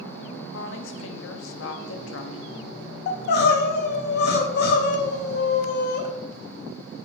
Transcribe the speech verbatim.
Ronnie's fingers stopped at drumming.